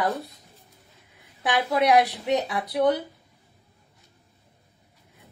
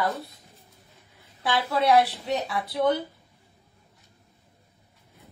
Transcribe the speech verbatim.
blouse, তারপরে আসবে আঁচল,